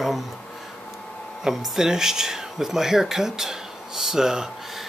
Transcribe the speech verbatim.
Um, I'm finished with my haircut. It's uh,